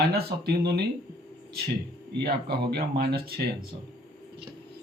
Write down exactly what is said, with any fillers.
Minus और तीन दूनी छः, ये आपका हो गया माइनस छः आंसर।